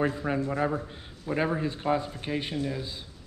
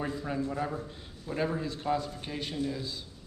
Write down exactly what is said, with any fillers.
boyfriend, whatever, whatever his classification is.